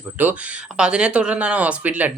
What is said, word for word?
വിട്ടു. അപ്പോൾ അതിനെ തുടർന്നാണ് ഹോസ്പിറ്റലിൽ